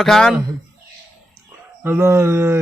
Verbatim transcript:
খান।